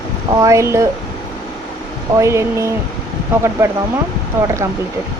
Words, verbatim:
Oil oil ఎన్ని ఒకటి పెడదామా? Water completed.